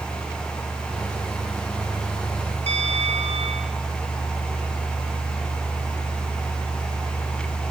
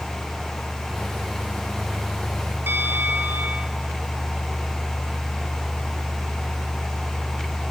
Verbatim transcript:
(no speech)